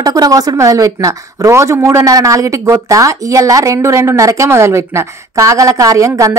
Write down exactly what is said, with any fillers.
తోటకూర కోసుడు మొదలు పెట్టిన. రోజు మూడున్నర నాలుగిటికి గొత్త, ఇయ్యల్లా రెండు రెండున్నరకే మొదలు పెట్టిన. కాగల కార్యం గంధ